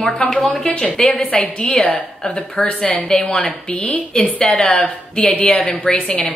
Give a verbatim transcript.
more comfortable in the kitchen. They have this idea of the person they want to be instead of the idea of embracing and